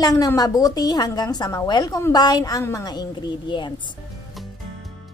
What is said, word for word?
lang ng mabuti hanggang sa ma-well combine ang mga ingredients.